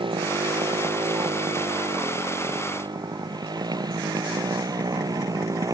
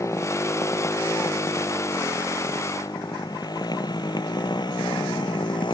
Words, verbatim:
(no speech)